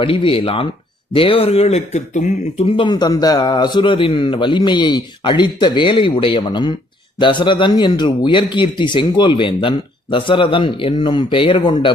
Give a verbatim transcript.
வடிவேலான் தேவர்களுக்கு தும் துன்பம் தந்த அசுரரின் வலிமையை அழித்த வேலை உடையவனும் தசரதன் என்று உயர்கீர்த்தி செங்கோல் வேந்தன் தசரதன் என்னும் பெயர் கொண்ட